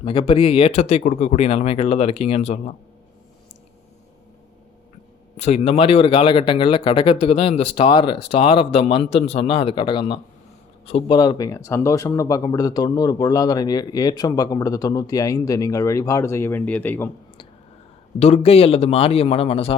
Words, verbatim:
மிகப்பெரிய ஏற்றத்தை கொடுக்கக்கூடிய நிலைமைகளில் தான் இருக்கீங்கன்னு சொல்லலாம். ஸோ இந்த மாதிரி ஒரு காலகட்டங்களில் கடகத்துக்கு தான் இந்த ஸ்டார் ஸ்டார் ஆஃப் த மந்த்துன்னு சொன்னால் அது கடகம் தான். சூப்பராக இருப்பீங்க. சந்தோஷம்னு பார்க்கும்பொழுது தொண்ணூறு, பொருளாதார ஏற்றம் பார்க்கும்பொழுது தொண்ணூற்றி ஐந்து. நீங்கள் வழிபாடு செய்ய வேண்டிய தெய்வம் துர்க்கை அல்லது மாரியம்மனை மனசார